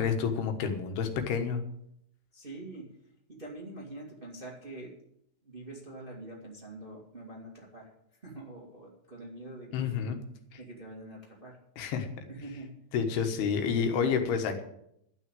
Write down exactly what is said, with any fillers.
¿Crees tú como que el mundo es pequeño? Sí, y también imagínate pensar que vives toda la vida pensando, me van a atrapar, o, o con el miedo de que, Ujú. de que te vayan a atrapar. De hecho, sí. Y oye, pues